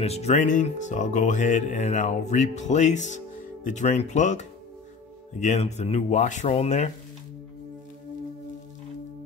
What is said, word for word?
It's draining, so I'll go ahead and I'll replace the drain plug again with a new washer on there.